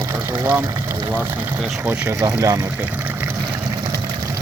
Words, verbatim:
покажу вам, власник теж хоче заглянути.